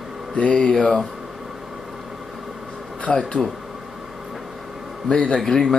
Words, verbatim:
they uh, try to make agreement